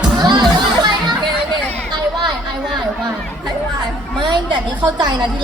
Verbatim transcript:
เออโอเคโอเคไอไหว้ไอไหว้ไหว้ไอไหว้ไม่แต่นี่เข้าใจนะที่